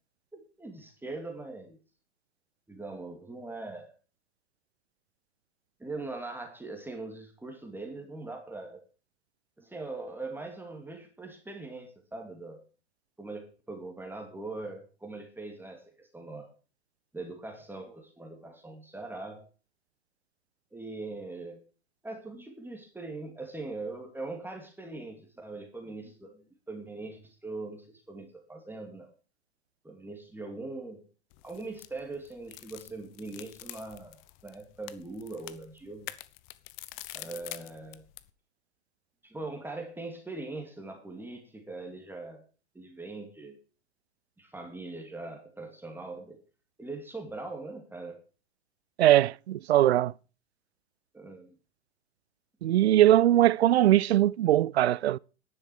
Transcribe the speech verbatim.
É de esquerda, mas, digamos, não é. Ele, na narrativa, assim, nos discursos deles, não dá pra. Assim, eu, é mais eu vejo pela experiência, sabe? Do, como ele foi governador, como ele fez, né, essa questão da, da educação, transformou a educação no Ceará. E é todo tipo de experiência. Assim, eu- é um cara experiente, sabe? Ele foi ministro, ele foi ministro, não sei se foi ministro da Fazenda, não. Foi ministro de algum, algum ministério, assim, ele chegou a ser ministro na, na época do Lula ou da Dilma. Tipo, é um cara que tem experiência na política, ele já, ele vem de, de família já tradicional. Ele é de Sobral, né, cara? É, o Sobral. E ele é um economista muito bom, cara. Tá?